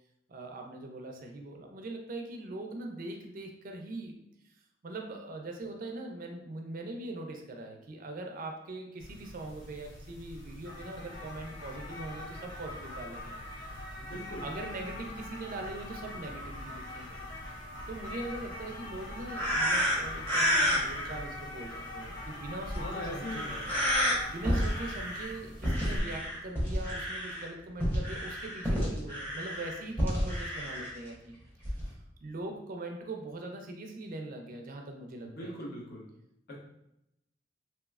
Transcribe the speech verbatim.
अ, आपने जो बोला सही बोला। मुझे लगता है कि लोग ना देख-देख कर ही मतलब अ, जैसे होता है ना मैं मु मैंने भी ये नोटिस करा है कि अगर आपके किसी भी सॉन्ग पे या किसी भी वीडियो पे ना अगर कमेंट पॉजिटिव होंगे तो सब पॉजिटिव डालेंगे। बिल्कुल। अगर नेगेटिव किसी ने डाले हुए तो सब नेगेटिव ही लिखेंगे। तो मुझे ऐसा लगता है कि लोग ना मतलब अ, एक तरीके से बोलचाल इसको बोल सकते हैं कि बिना हाँ, सोचे ऐसे समझे ही बिना सोचे-समझे किसी ने रिएक्ट कर दिया, उसने कुछ गलत कमेंट कर दिया, उसके पीछे लगे हुए हैं। मतलब वैसे ही थॉट प्रोसेस बना लेते हैं कि लोग कमेंट को बहुत ज़्यादा सीरियसली लेने लग गए हैं, जहाँ तक मुझे लगता है। बिल्कुल, बिल्कुल। अ